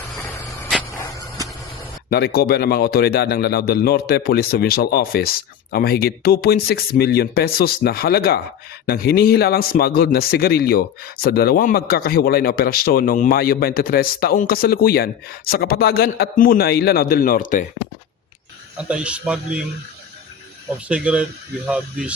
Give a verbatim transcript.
Na-recover ng mga otoridad ng Lanao del Norte Police Provincial Office ang mahigit two point six million pesos na halaga ng hinihilalang smuggled na sigarilyo sa dalawang magkakahiwalay na operasyon noong Mayo twenty-three taong kasalukuyan sa Kapatagan at Munay, Lanao del Norte. Anti-smuggling of cigarette, we have this